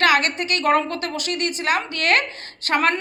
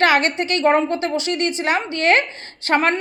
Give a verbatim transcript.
আগের থেকেই গরম করতে বসিয়ে দিয়েছিলাম, দিয়ে সামান্য